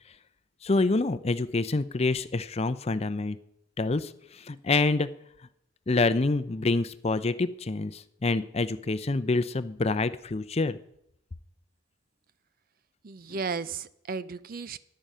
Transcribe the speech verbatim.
So you know education creates a strong fundamentals, and learning brings positive change, and education builds a bright future. Yes, education.